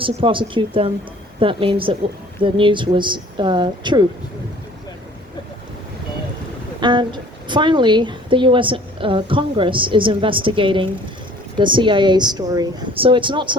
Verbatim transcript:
to prosecute them, that means that the news was uh, true. And finally, the U S uh, Congress is investigating the C I A story. So it's not